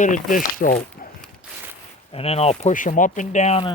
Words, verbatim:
at this stroke, and then I'll push them up and down